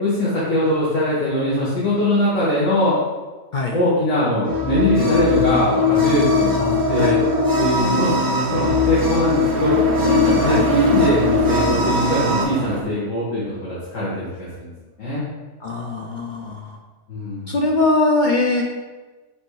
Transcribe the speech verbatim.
ご自身が先ほどおっしゃられたように、その仕事の中でのはい。大きなあの目に見えたりとか、まあ、重視してそういうことで、こうなんですけど、小さな一日で成功というか、小さな成功ということが疲れてる気がするんですよね。ああ。うん。それは、ええ